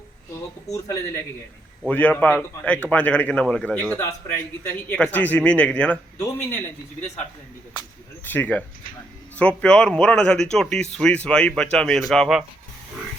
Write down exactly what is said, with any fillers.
ਉਹ ਕਪੂਰਥਲੇ ਦੇ ਲੈ ਕੇ ਗਏ ਨੇ। ਉਹਦੀ ਆਪਾਂ ਇੱਕ ਪੰਜ ਖਣੀ ਕਿੰਨਾ ਮੁੱਲ ਕਰਿਆ ਸੀ? ਇੱਕ ਦਸ ਪ੍ਰਾਈਸ ਕੀਤਾ ਸੀ। ਕੱਚੀ ਸੀ ਮਹੀਨੇ ਦੀ, ਹਨਾ? ਦੋ ਮਹੀਨੇ ਲੈਂਦੀ ਸੀ ਵੀਰੇ, ਸੱਠ ਲੈਂਦੀ ਕੱਚੀ ਸੀ ਹਲੇ। ਠੀਕ ਹੈ। ਸੋ ਪਿਓਰ ਮੋਹਰਾ ਨਸਲ ਦੀ ਝੋਟੀ, ਸੂਈ ਸਵਾਈ, ਬੱਚਾ ਮੇਲ ਕਾਫ ਆ।